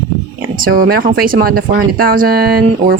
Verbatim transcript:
Yan. So, meron kang face amount na four hundred thousand or